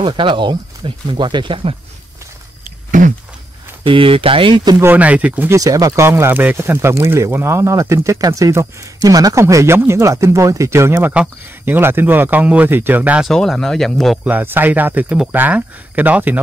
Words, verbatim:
là khá là ổn. Đây, mình qua cây khác nè. Thì cái tinh vôi này thì cũng chia sẻ bà con là về cái thành phần nguyên liệu của nó, nó là tinh chất canxi thôi, nhưng mà nó không hề giống những cái loại tinh vôi thị trường nha bà con. Những cái loại tinh vôi bà con mua thị trường đa số là nó ở dạng bột, là xay ra từ cái bột đá, cái đó thì nó